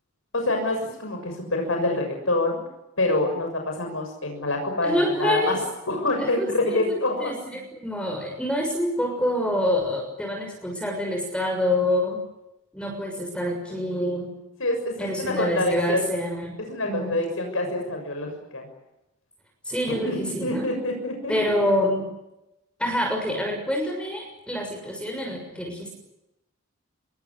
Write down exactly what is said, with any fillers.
O sea, no es así como que súper fan del reguetón, pero nos la pasamos en mala Lo compañía, nada cual más por el justo te iba a reguetón. decir como, ¿no es un poco te van a expulsar del estado, no puedes estar aquí, Sí, es es es eres una una contradicción, desgracia? es una Ujú. contradicción casi hasta biológica. Sí, yo creo que sí, ¿no? Pero, ajá, okey, a ver, cuéntame la situación en la que dijiste